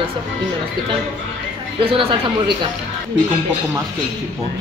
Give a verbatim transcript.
Eso, y me los pican. Pero es una salsa muy rica. Pica un poco más que el chipotle.